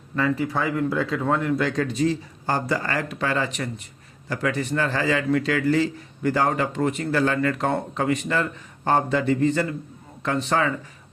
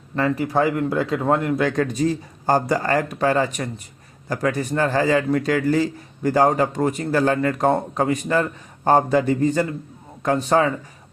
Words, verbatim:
ninety-five in bracket one in bracket G of the Act para change. The petitioner has admittedly, without approaching the learned commissioner of the division concerned,